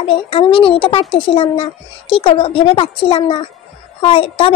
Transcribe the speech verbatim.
আমি মেনে নিতে পারতেছিলাম না, কি করব ভেবে পাচ্ছিলাম না। হয় তবে